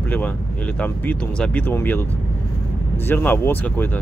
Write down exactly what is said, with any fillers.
топливо или там битум, за битумом едут. Зерновоз какой-то.